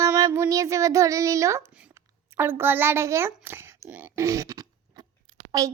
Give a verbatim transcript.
আমার বুনি এসে ধরে নিল ওর গলাটাকে।